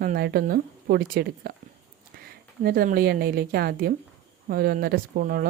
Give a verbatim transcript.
നന്നായിട്ടൊന്ന് പൊടിച്ചെടുക്കുക. എന്നിട്ട് നമ്മൾ ഈ എണ്ണയിലേക്ക് ആദ്യം ഒരു ഒന്നര സ്പൂണോളം